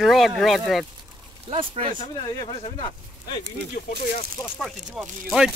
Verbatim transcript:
Rod, rod, rod. Last press. Hey, we need your photo, yeah. Don't spark the job.